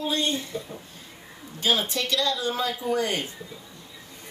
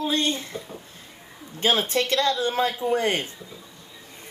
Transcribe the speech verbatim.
Gonna take it out of the microwave.